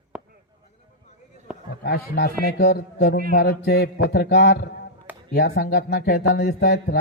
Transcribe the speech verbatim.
आकाश नाचणेकर तरुण भारतचे पत्रकार या संघटना खेळताना दिसत आहेत.